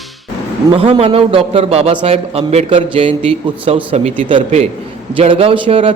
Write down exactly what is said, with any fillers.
महामानव डॉक्टर बाबासाहेब आंबेडकर जयंती उत्सव समितीतर्फे जळगाव शहरात